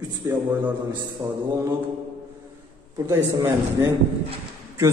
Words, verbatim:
üç D boylardan istifadə olunub. Burada isə mənzilin